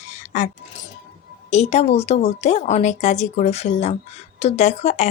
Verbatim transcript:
আর এইটা বলতে বলতে অনেক কাজই করে ফেললাম। তো দেখো